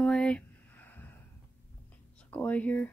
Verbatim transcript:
Way. Let's go right here.